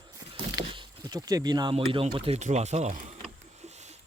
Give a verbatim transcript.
쪽제비나 뭐 이런 것들이 들어와서